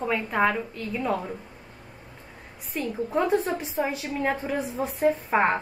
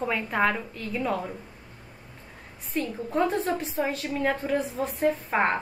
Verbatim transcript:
comentário e ignoro. cinco. Quantas opções de miniaturas você faz?